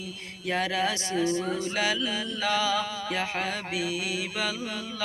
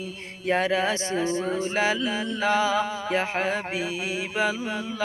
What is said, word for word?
ইয়া রাসূলুল্লাহ ইয়া হাবিবাল্লাহ।